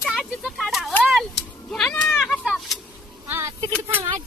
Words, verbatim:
आजीचं काढा घ्या ना हातात. हा तिकडे थांब.